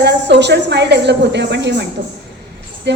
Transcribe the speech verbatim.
Social smile develop होते आपण हे म्हणतो.